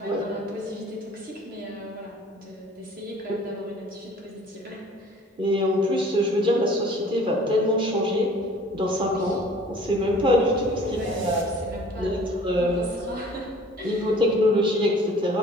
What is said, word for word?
Heu, positivité toxique, mais heu, voilà, de d'essayer quand même d'avoir une attitude positive. Et en plus, je veux dire, la société va tellement changer dans cinq ans, Oui. on sait même pas du tout ce qui Ouais, va on sait même pas dans notre, quoi on heu, sera. niveau technologie et cetera.